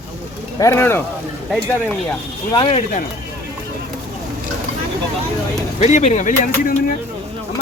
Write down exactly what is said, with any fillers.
வேறு என்ன வேணும்? டைட் தான் வேணுங்கய்யா. நீங்கள் வாங்க எடுத்தானே வெளியே போயிருங்க. வெளியே அந்த சீடு வந்துங்க. அம்மா